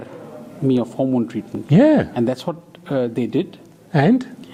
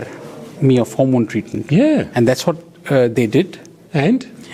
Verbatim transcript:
me of hormone treatment. Yeah. And that's what uh, they did. And?